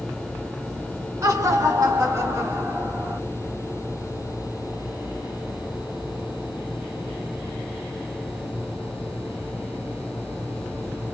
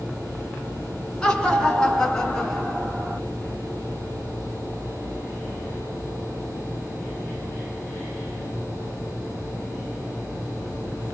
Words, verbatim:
(no speech)